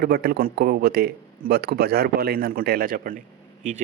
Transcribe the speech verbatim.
బట్టలు కొనుక్కోకపోతే బతుకు బజారు పాలైంది అనుకుంటే ఎలా చెప్పండి?